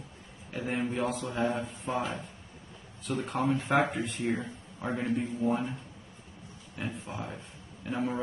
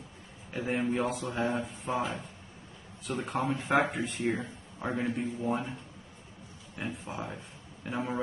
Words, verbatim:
and then we also have five. So the common factors here are going to be one and five. And I'm going to